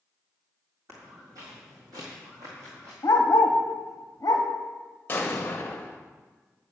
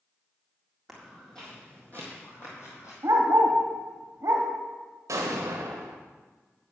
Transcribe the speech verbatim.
(no speech)